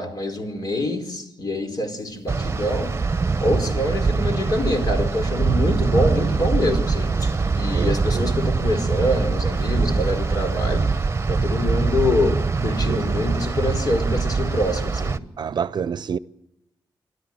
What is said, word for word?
mais um mês e aí você assiste batidão, ou senão ele fica uma dica minha, cara. Eu tô achando muito bom, muito bom mesmo, assim. E as pessoas que eu tô conversando, os amigos, a galera do trabalho, tá todo mundo curtindo muito e super ansioso pra assistir o próximo, assim. Ah, bacana, assim.